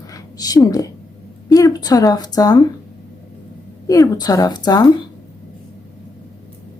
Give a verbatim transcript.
Şimdi bir bu taraftan, bir bu taraftan